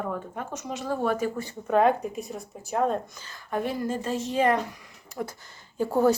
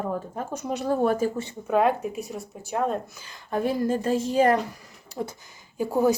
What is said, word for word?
роду. Також, можливо, от якийсь проєкт, якийсь розпочали, а він не дає от якогось